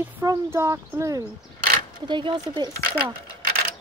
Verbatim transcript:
From dark blue. The dig is a bit stuck.